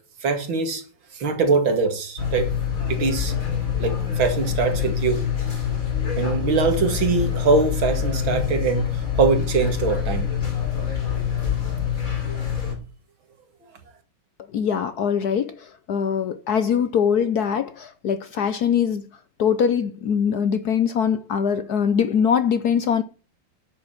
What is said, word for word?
Fashion is not about others, right? It is like fashion starts with you, and we'll also see how fashion started and how it changed over time. Yeah, all right. Uh, as you told that, like fashion is totally mm, uh, depends on our uh, de- not depends on